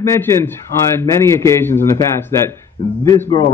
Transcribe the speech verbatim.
mentioned on many occasions in the past that this girl